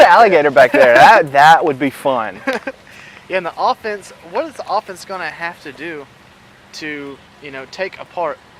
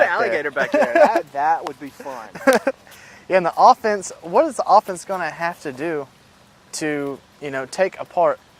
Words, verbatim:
alligator back there. That that would be fun. Yeah, and the offense, what is the offense going to have to do to, you know, take apart